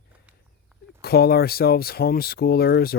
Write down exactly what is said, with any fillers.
call ourselves homeschoolers